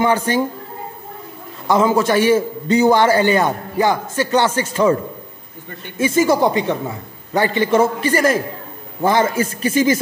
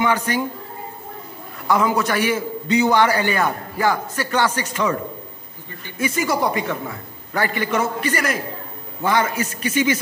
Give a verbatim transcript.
कुमार सिंह। अब हमको चाहिए B you R L A R या से क्लास सिक्स थर्ड, इसी को कॉपी करना है। राइट क्लिक करो, किसी नहीं वहां इस किसी भी